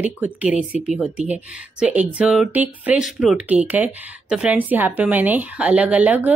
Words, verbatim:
खुद की रेसिपी होती है। सो एक्सोटिक फ्रेश फ्रूट केक है। तो फ्रेंड्स यहाँ पे मैंने अलग अलग